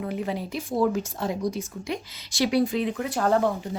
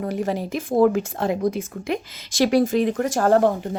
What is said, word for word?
Only one eighty four bits ఆ రెబు తీసుకుంటే shipping free. ఇది కూడా చాలా బాగుంటుంది.